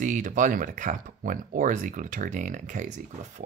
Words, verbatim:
C, the volume of the cap when R is equal to thirteen and K is equal to four.